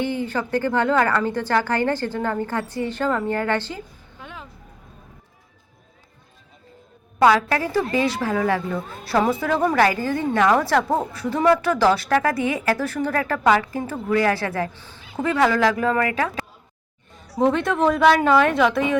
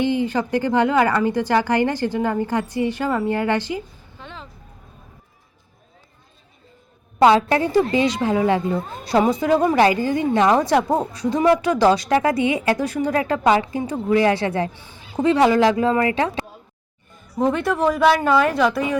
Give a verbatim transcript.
এই সব থেকে ভালো। আর আমি তো চা খাই না, সেজন্য আমি খাচ্ছি এইসব, আমি আর রাশি। পার্কটা কিন্তু বেশ ভালো লাগলো। সমস্ত রকম রাইডে যদি নাও চাপো, শুধুমাত্র দশ টাকা দিয়ে এত সুন্দর একটা পার্ক কিন্তু ঘুরে আসা যায়। খুবই ভালো লাগলো আমার এটা। ভবি তো বলবার নয়, যতই